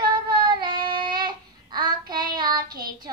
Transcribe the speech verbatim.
Okay, okay.